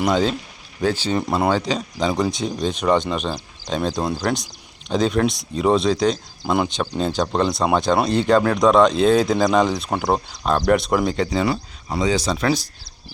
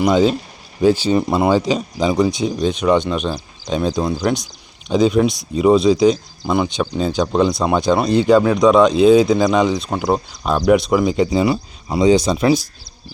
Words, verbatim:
ఉన్నది. వేచి మనమైతే దాని గురించి వేచి చూడాల్సిన టైం అయితే ఉంది ఫ్రెండ్స్. అది ఫ్రెండ్స్ ఈరోజు అయితే మనం చెప్ నేను చెప్పగలిగిన సమాచారం. ఈ క్యాబినెట్ ద్వారా ఏ అయితే నిర్ణయాలు తీసుకుంటారో ఆ అప్డేట్స్ కూడా మీకైతే నేను అందజేస్తాను ఫ్రెండ్స్.